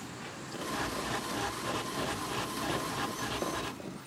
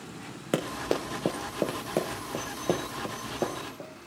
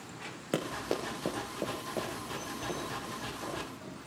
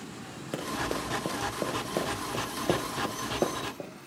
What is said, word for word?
(no speech)